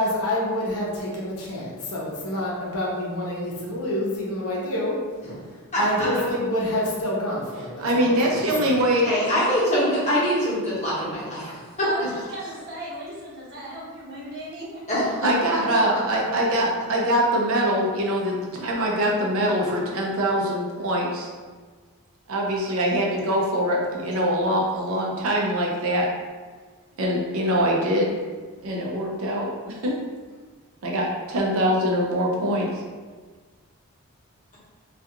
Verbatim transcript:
I would have taken the chance, so it's not about me wanting Lisa to lose, even though I do. I personally would have still gone for it. I mean, that's the only way. Hey, I need some. Good, I need some good luck in my life. I was just gonna say, Lisa, does that help your mood any? I got. Uh, I, I got. I got the medal. You know, the time I got the medal for ten thousand points. Obviously, I had to go for it. You know, a long, a long time like that, and you know, I did. And it worked out. I got ten thousand or more points.